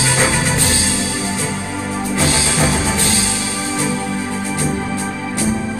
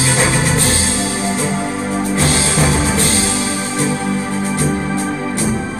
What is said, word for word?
(no speech)